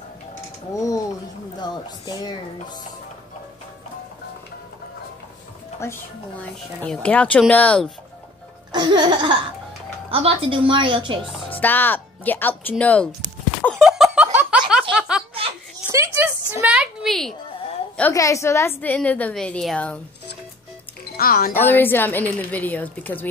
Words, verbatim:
Oh, you can go upstairs. Which one should I you get out your nose. I'm about to do Mario Chase. Stop. Get out your nose. She just smacked me. Okay, so that's the end of the video. Oh, no. The only reason I'm ending the video is because we